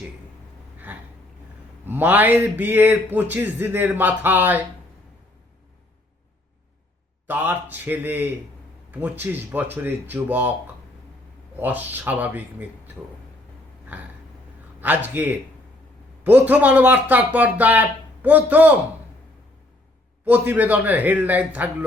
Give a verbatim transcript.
হ্যাঁ, মায়ের বিয়ের পঁচিশ দিনের মাথায় তার ছেলে পঁচিশ বছরের যুবক অস্বাভাবিক মৃত্যু। হ্যাঁ, আজকে প্রথম আলো বার্তার পর্দায় প্রথম প্রতিবেদনের হেডলাইন থাকলো